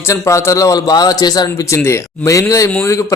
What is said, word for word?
Kitchen పాత్రలో వాళ్ళు బాగా చేశారనిపించింది. మెయిన్ గా ఈ మూవీకి